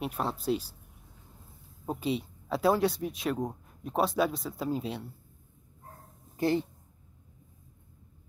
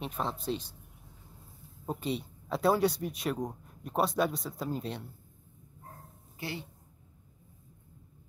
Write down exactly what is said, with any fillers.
a gente fala pra vocês. Ok, até onde esse vídeo chegou? De qual cidade você tá me vendo? Ok?